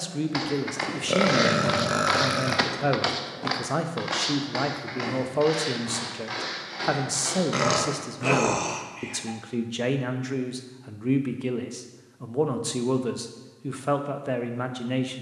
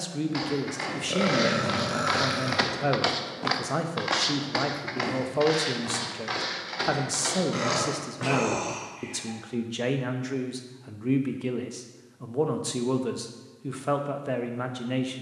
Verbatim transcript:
really pleased if she knew how they proposed, because I thought she'd likely be more authority on the subject, having so many sisters married, to include Jane Andrews and Ruby Gillis, and one or two others who felt that their imagination